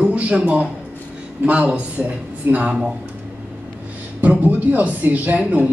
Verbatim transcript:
Ružamo, malo se znamo. Probudio si ženu